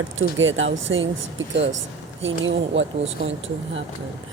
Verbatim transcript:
to get out things because he knew what was going to happen.